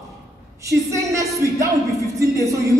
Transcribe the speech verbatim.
She's saying next week. That will be fifteen days. So you